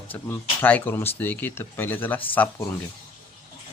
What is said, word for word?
Fry करू मस्तपैकी. तर पहिले त्याला साफ करून घेऊ.